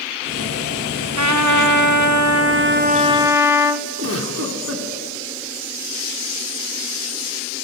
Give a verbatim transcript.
(no speech)